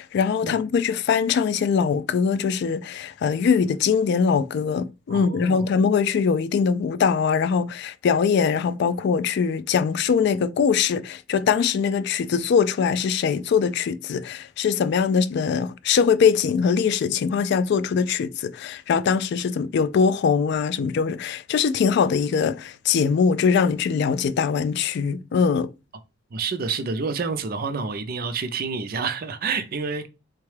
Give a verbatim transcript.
然后他们会去翻唱一些老歌，就是呃粤语的经典老歌，嗯，然后哦，他们会去有一定的舞蹈啊，然后表演，然后包括去讲述那个故事，就当时那个曲子做出来是谁做的曲子，是怎么样的的社会背景和历史情况下做出的曲子，然后当时是怎么有多红啊，什么就是就是挺好的一个节目，就让你去了解大湾区，嗯。哦，是的，是的。如果这样子的话，那我一定要去听一下，因为